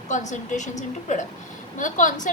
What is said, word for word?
Concentrations into product. मला concentration